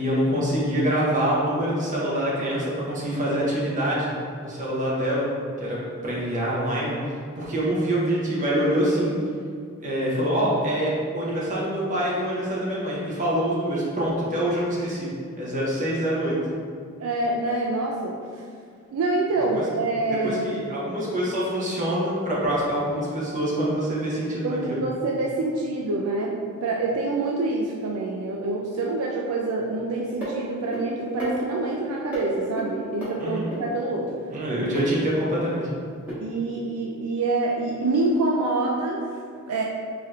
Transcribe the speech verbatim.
E eu não conseguia gravar o número do celular da criança para conseguir fazer a atividade no celular dela, que era para enviar online, porque eu não vi o objetivo. Aí ele olhou assim, é, falou, ó, oh, é o aniversário do meu pai e o aniversário da minha mãe. E falou os números. Pronto, até hoje eu não esqueci. É zero seis zero oito. É, né? Nossa. Não, então... Depois, é... depois que algumas coisas só funcionam para próxima algumas pessoas quando você vê sentido quando naquilo. Quando você vê sentido, né? Pra, eu tenho muito isso também. Eu, eu, se eu não vejo a coisa, não tem sentido, pra mim aquilo parece que não entra na cabeça, sabe? Entra por um pé pelo outro. Eu já te entendo completamente. E, e, e, é, e me incomoda... É,